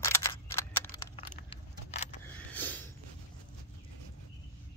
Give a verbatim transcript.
(no speech)